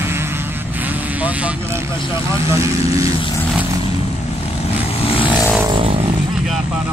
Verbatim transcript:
Pagkakulentesen hagyani. Igen, pár